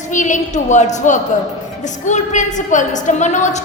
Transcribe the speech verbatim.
feeling towards worker. The school principal, Mister Manoj